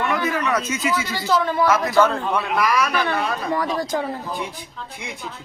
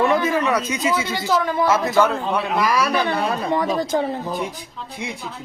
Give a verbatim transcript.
কোনোদিনও না। ছি ছি ছি ছি, আপনি ধরেন ধরেন। না না না, মহাদেবের চরণে। ছি ছি ছি ছি।